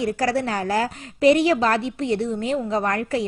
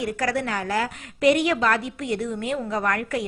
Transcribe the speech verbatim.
இருக்கிறதுனால பெரிய பாதிப்பு எதுவுமே உங்க வாழ்க்கையில